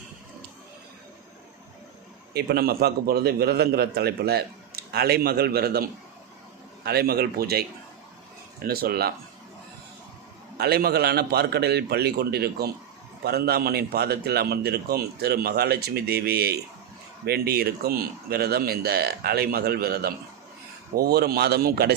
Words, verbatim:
இப்போ நம்ம பார்க்க போகிறது விரதங்கிற தலைப்பில் அலைமகள் விரதம், அலைமகள் பூஜை என்று சொல்லலாம். அலைமகளான பார்க்கடலில் பள்ளி கொண்டிருக்கும் பரந்தாமனின் பாதத்தில் அமர்ந்திருக்கும் திரு மகாலட்சுமி தேவியை வேண்டி இருக்கும் விரதம் இந்த அலைமகள் விரதம். ஒவ்வொரு மாதமும் கடைசி